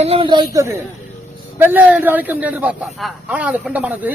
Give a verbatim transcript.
பெண்ணம் என்று அழைத்தது பெண்ணே என்று அழைக்கும் என்று பார்த்தான். ஆனா அது பெண்டமானது